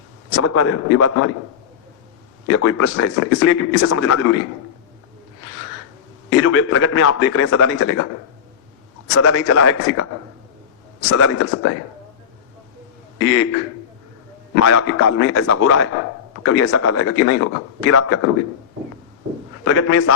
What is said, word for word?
समझ पा रहे हो ये बात हमारी, या कोई प्रश्न है इसमें? इसलिए कि इसे समझना जरूरी है। ये जो प्रगट में आप देख रहे हैं सदा नहीं चलेगा, सदा नहीं चला है किसी का, सदा नहीं चल सकता है। ये एक माया के काल में ऐसा हो रहा है, तो कभी ऐसा काल आएगा कि नहीं होगा, फिर आप क्या करोगे? प्रगट में